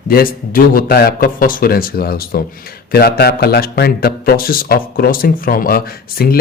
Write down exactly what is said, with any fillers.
जो होता है आपका फॉस्फोरेंस के द्वारा दोस्तों। फिर आता है आपका last point, the process of crossing from a single